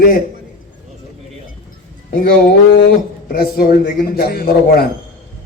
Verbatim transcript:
ఇంకా ఓ ప్రెస్ వాళ్ళ దగ్గర నుంచి అందరూ కూడా